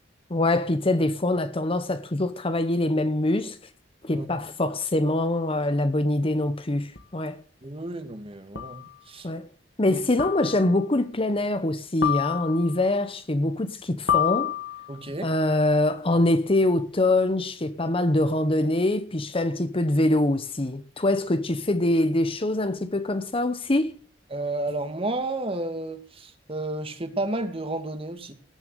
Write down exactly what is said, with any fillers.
Ouais, puis tu sais, des fois, on a tendance à toujours travailler les mêmes muscles, qui n'est Mm. pas forcément euh, la bonne idée non plus. Ouais, Oui, non, mais voilà. ouais. Mais sinon, moi, j'aime beaucoup le plein air aussi, hein. En hiver, je fais beaucoup de ski de fond. Ok. Euh, en été, automne, je fais pas mal de randonnées, puis je fais un petit peu de vélo aussi. Toi, est-ce que tu fais des, des choses un petit peu comme ça aussi? Euh, alors moi, euh, euh, je fais pas mal de randonnées aussi.